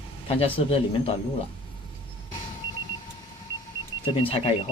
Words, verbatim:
看一下是不是里面短路了。这边拆开以后。